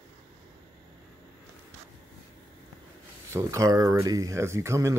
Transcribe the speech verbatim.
So the car already, as you come in